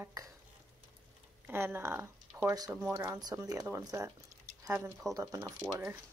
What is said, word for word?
and uh, pour some water on some of the other ones that haven't pulled up enough water.